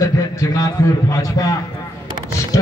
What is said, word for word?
जेंना भाजपा